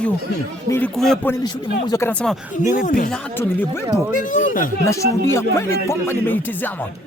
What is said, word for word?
Nilikuwepo, nilishuhudia mwamuzi wakati anasema mimi Pilato nilikuwepo. Nashuhudia kweli kwamba nimeitazama.